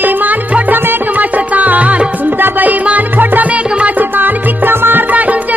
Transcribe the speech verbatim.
बेईमान खोटा में एक मस्तान, सुनता बेईमान खोटा में एक मस्तान, चिक्का मारता इंच